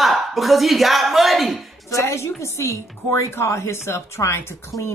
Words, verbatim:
because he got money. So as you can see, Corey called himself trying to clean